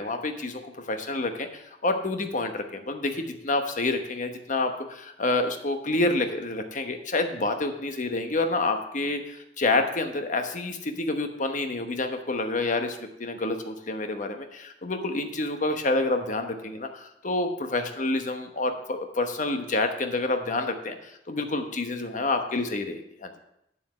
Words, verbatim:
वहाँ पे चीज़ों को प्रोफ़ेशनल रखें और टू द पॉइंट रखें। मतलब देखिए जितना आप सही रखेंगे, जितना आप अ, इसको क्लियर लग रखेंगे, शायद बातें उतनी सही रहेंगी और ना आपके चैट के अंदर ऐसी स्थिति कभी उत्पन्न ही नहीं होगी जहाँ पे आपको लग रहा है यार इस व्यक्ति ने गलत सोच लिया मेरे बारे में। तो बिल्कुल इन चीज़ों का शायद अगर आप ध्यान रखेंगे ना, तो प्रोफ़ेशनलिज़्म और प पर्सनल चैट के अंदर अगर आप ध्यान रखते हैं, तो बिल्कुल चीज़ें जो हैं आपके लिए सही रहेगी। हाँ जी।